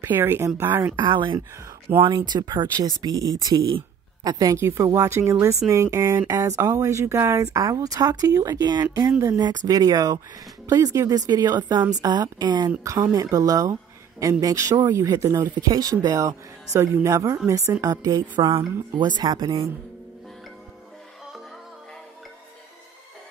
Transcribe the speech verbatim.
Perry and Byron Allen wanting to purchase B E T. I thank you for watching and listening, and as always, you guys, I will talk to you again in the next video. Please give this video a thumbs up and comment below, and make sure you hit the notification bell so you never miss an update from what's happening.